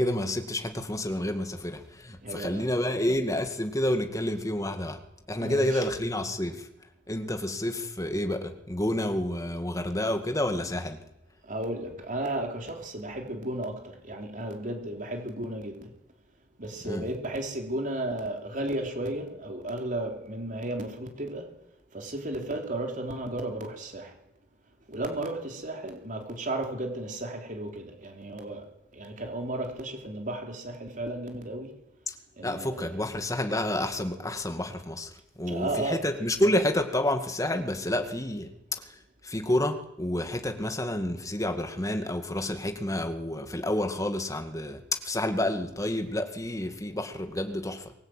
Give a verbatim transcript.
كده ما سبتش حته في مصر من غير ما اسافرها، فخلينا بقى ايه نقسم كده ونتكلم فيهم واحده واحده. احنا كده كده داخلين على الصيف، انت في الصيف ايه بقى، جونه و- وغردقه وكده ولا ساحل؟ اقول لك انا كشخص بحب الجونه اكتر، يعني انا بجد بحب الجونه جدا، بس مم. بقيت بحس الجونه غاليه شويه او اغلى مما هي المفروض تبقى. فالصيف اللي فات قررت ان انا اجرب اروح الساحل، ولما رحت الساحل ما كنتش اعرف بجد ان الساحل حلو كده. يعني هو يعني كان اول مره اكتشف ان بحر الساحل فعلا جامد قوي. لا فكك، بحر الساحل ده احسن احسن بحر في مصر، وفي اه حتت مش كل الحتت طبعا في الساحل، بس لا في في كرة وحتت مثلا في سيدي عبد الرحمن او في راس الحكمة او في الاول خالص عند في الساحل بقى الطيب، لا في في بحر بجد تحفة.